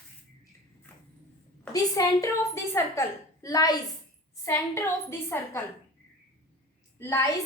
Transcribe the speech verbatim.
The center of the circle lies. Center of the circle lies